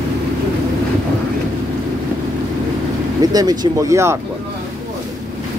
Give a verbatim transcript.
Miten mi ci muoviacqua?